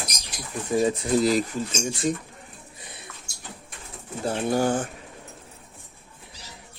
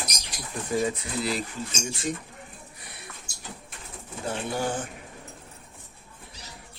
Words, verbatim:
ফেসে গেছে, যে এই খুলতে গেছি দানা